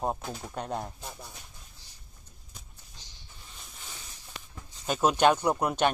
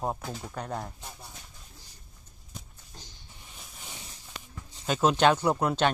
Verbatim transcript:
พอภูมิปุกไก่ได้ให้คนเจ้าครบคนจัง